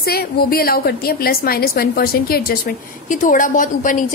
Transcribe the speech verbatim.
से वो भी अलाउ करती है प्लस माइनस वन परसेंट की एडजस्टमेंट, कि थोड़ा बहुत ऊपर नीचे